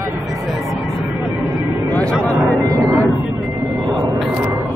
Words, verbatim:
Vai chamar